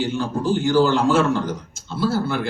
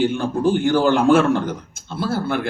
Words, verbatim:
వెళ్ళినప్పుడు హీరో వాళ్ళ అమ్మగారు ఉన్నారు కదా, అమ్మగారు ఉన్నారు